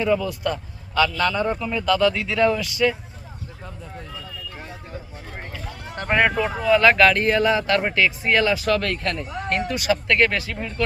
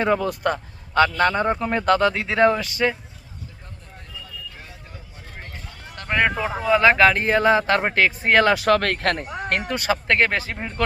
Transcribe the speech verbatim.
অবস্থা। আর নানা রকমের দাদা দিদিরাও এসছে, তারপরে টোটোওয়ালা, গাড়িওয়ালা, তারপরে ট্যাক্সিওয়ালা সব এইখানে। কিন্তু সব থেকে বেশি ভিড়